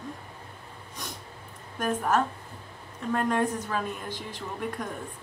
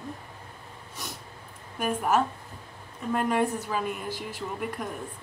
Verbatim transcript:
There's that. And my nose is runny as usual because